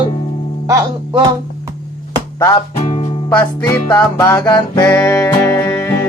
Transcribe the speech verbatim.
ang wang tap pasti tambagante.